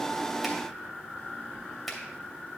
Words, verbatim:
(no speech)